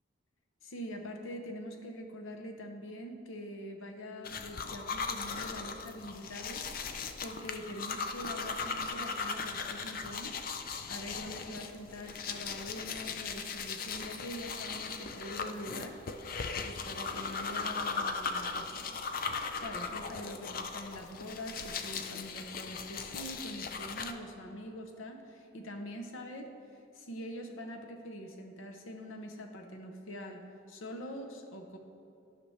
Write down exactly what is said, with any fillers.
Sí, aparte tenemos que recordarle también que vaya de a poco teniendo la lista de invitados, porque tenemos que hablar con ellos al final de las cosas, a ver dónde se va a sentar cada uno, la distribución de sillas, también que se dé un lugar, pues para que no haya, ¿sabes? No saben lo que pasa en las bodas, que si cuando te pones tú, con el cuñado, los amigos, tal, y también saber si ellos van a preferir sentarse en una mesa aparte nupcial solos o